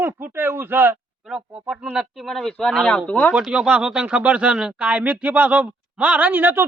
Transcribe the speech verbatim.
ફૂટે એવું છે પેલો પોપટ નું નક્કી મને વિશ્વાસ નહીં આવતું પોપટીઓ પાછો તને ખબર છે ને કાયમિક થી પાછો મારા ની નતો